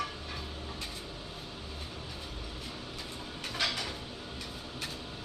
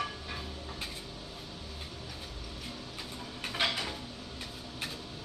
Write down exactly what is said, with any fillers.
(no speech)